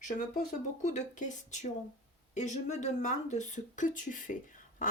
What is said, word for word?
Je me pose beaucoup de questions et je me demande ce que tu fais.